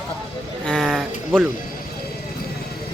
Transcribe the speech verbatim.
বলুন।